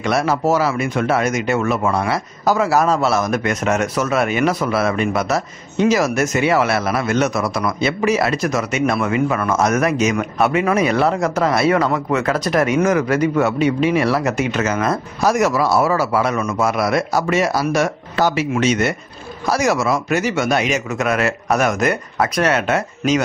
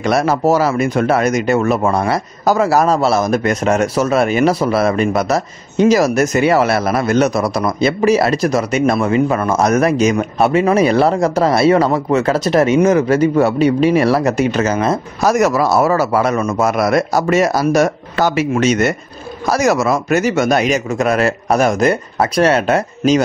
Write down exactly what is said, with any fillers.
நான் போகிறேன் அப்படின்னு சொல்லிட்டு அழுதுகிட்டே உள்ளே போனாங்க. அப்புறம் கானாபாலா வந்து பேசுகிறாரு, சொல்கிறாரு. என்ன சொல்கிறாரு அப்படின்னு பார்த்தா, இங்கே வந்து சரியாக விளையாடலன்னா வெளில துரத்தணும், எப்படி அடித்து துரத்திட்டு நம்ம வின் பண்ணணும், அதுதான் கேமு அப்படின்னோடனே எல்லாரும் கத்துறாங்க. ஐயோ நமக்கு கிடச்சிட்டாரு இன்னொரு பிரதீப் அப்படி இப்படின்னு எல்லாம் கத்திக்கிட்டு இருக்காங்க. அதுக்கப்புறம் அவரோட பாடல் ஒன்று பாடுறாரு. அப்படியே அந்த டாபிக் முடியுது. அதுக்கப்புறம் பிரதீப் வந்து ஐடியா கொடுக்குறாரு. அதாவது அக்ஷயாட்ட நீ